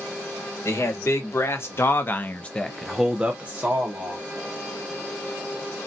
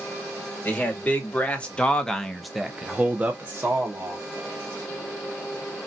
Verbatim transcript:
They had big brass dog irons that could hold up a saw log.